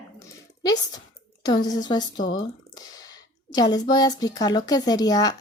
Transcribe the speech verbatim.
Listo. Entonces eso es todo. Ya les voy a explicar lo que sería